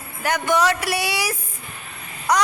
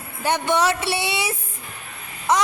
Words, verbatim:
The bottle is